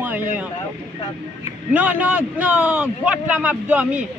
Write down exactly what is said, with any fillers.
Non, non, non, votre la m'a dormi.